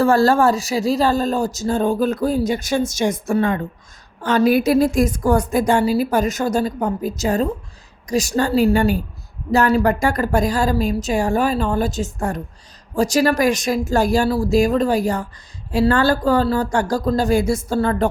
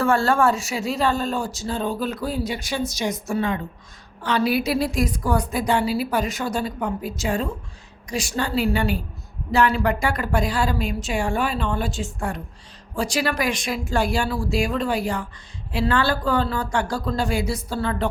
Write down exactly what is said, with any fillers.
వల్ల వారి శరీరాలలో వచ్చిన రోగులకు ఇంజెక్షన్స్ చేస్తున్నాడు. ఆ నీటిని తీసుకువస్తే దానిని పరిశోధనకు పంపించారు కృష్ణ నిన్నని. దాన్ని బట్టి అక్కడ పరిహారం ఏం చేయాలో ఆయన ఆలోచిస్తారు. వచ్చిన పేషెంట్లు, అయ్యా నువ్వు దేవుడు అయ్యా, ఎన్నాళ్ళకునో తగ్గకుండా వేధిస్తున్న